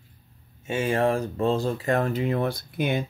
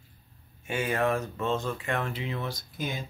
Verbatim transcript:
Hey y'all, it's Bozo Calvin Junior once again.